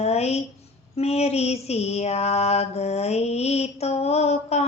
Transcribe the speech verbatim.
मेरी सिया गई तो